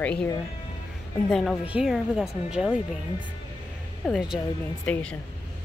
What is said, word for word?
right here. And then over here we got some jelly beans. Look at this jelly bean station.